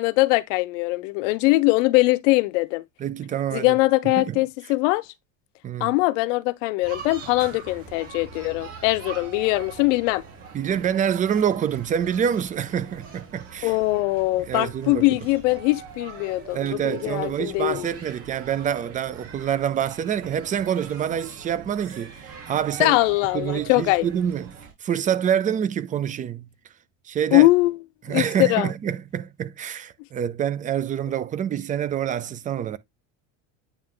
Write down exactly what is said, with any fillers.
Zigana'da da kaymıyorum. Şimdi öncelikle onu belirteyim dedim. Peki tamam hadi. Zigana'da kayak tesisi var Hmm. ama ben orada kaymıyorum. Ben Palandöken'i tercih ediyorum. Erzurum biliyor musun bilmem. Biliyorum, ben Erzurum'da okudum. Sen biliyor musun? Oo, bak bu Erzurum'da okudum. bilgiyi ben hiç bilmiyordum. Evet, Bu evet, bilgi onu hakim hiç değilim. bahsetmedik. Yani ben de, o da okullardan bahsederken hep sen konuştun. Bana hiç şey yapmadın ki. Abi sen Allah okudun, Allah hiç, çok hiç ayıp. dedin mi? Fırsat verdin mi ki konuşayım? Şeyde Uuu iftira. evet, ben Erzurum'da okudum. Bir sene de orada asistan olarak.